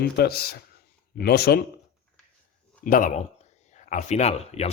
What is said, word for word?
no són de debò. Al final, i al